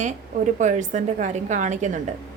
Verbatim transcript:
ഒരു പേഴ്സൻ്റെ കാര്യം കാണിക്കുന്നുണ്ട്.